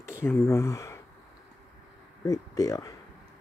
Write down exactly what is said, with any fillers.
camera right there.